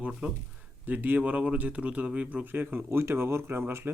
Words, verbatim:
ঘটলো যে ডিএ বরাবর যেহেতু দ্রুততাপী প্রক্রিয়া, এখন ওইটা ব্যবহার করে আমরা আসলে